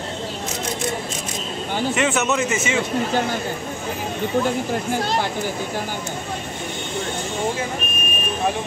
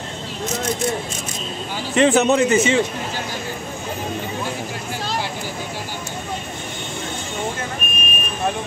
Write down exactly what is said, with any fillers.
शिव समोर येते शिव विचारणार काय रिपोर्टरनी प्रश्न पाठवले त्याच्यावर हो गया ना